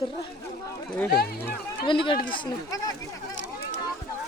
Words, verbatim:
వెళ్ళి కడిగిస్తున్నా